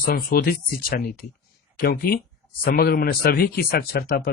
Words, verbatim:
संशोधित शिक्षा नीति, क्योंकि समग्र माने सभी की साक्षरता पर